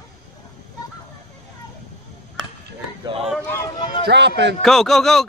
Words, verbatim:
There you go. Dropping. Go, go, go.